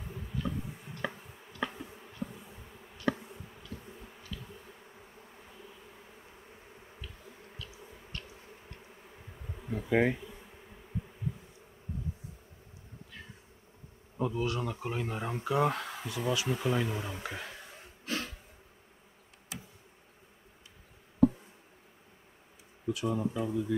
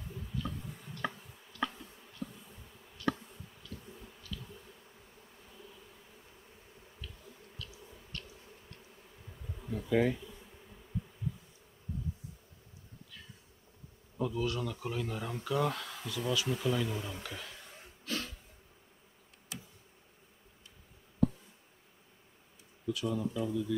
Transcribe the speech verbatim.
Ok. Odłożona kolejna ramka. Zobaczmy kolejną ramkę. Tu trzeba naprawdę